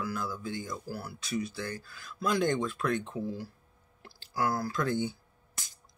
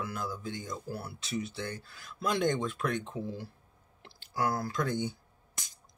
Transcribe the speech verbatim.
Another video on Tuesday. Monday was pretty cool. Um, pretty